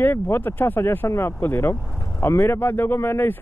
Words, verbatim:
एक बहुत अच्छा सजेशन मैं आपको दे रहा हूँ। अब मेरे पास देखो, मैंने इस